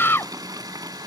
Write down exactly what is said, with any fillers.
(no speech)